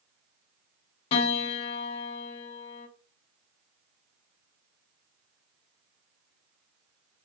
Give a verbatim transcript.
(no speech)